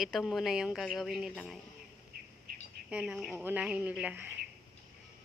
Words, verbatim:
Ito muna yung gagawin nila ngayon. Yan ang uunahin nila.